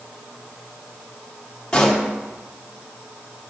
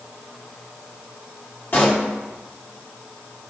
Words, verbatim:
(no speech)